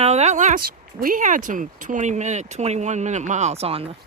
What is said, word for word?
Now that last, we had some twenty minute, twenty-one minute miles on the